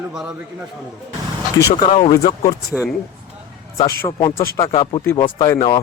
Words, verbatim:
কৃষকেরা অভিযোগ করছেন চারশো পঞ্চাশ টাকা প্রতি বস্তায় নেওয়া